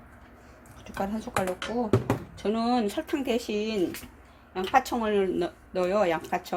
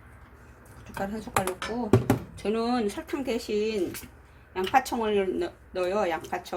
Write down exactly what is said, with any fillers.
고춧가루 한 숟갈 넣고, 저는 설탕 대신 양파청을 넣, 넣어요. 양파청.